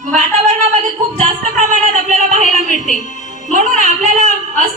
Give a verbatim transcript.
वातावरणामध्ये खूप जास्त प्रमाणात आपल्याला पाहायला मिळते. म्हणून आपल्याला